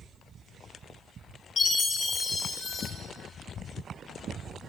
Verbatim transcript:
(no speech)